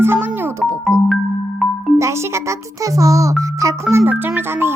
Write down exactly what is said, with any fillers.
사막여우도 보고. 날씨가 따뜻해서 달콤한 낮잠을 자네요.